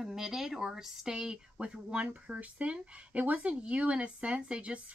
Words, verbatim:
committed or stay with one person. It wasn't you in a sense. They just